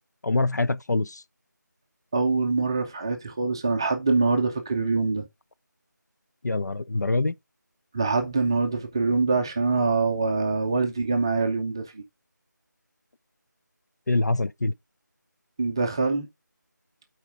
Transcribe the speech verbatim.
أو مرة في حياتك خالص؟ أول مرة في حياتي خالص، أنا لحد النهاردة فاكر اليوم ده. يا نهار الدرجة دي. لحد النهاردة فاكر اليوم ده عشان أنا و- والدي جه معايا اليوم ده فيه. إيه اللي حصل؟ احكي لي. دخل